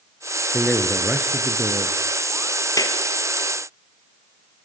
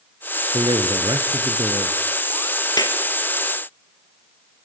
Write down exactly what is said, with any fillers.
Pulling the rest of the door.